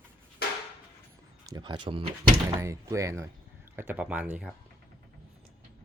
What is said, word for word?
เดี๋ยวพาชมภายในตู้แอร์หน่อยก็จะประมาณนี้ครับ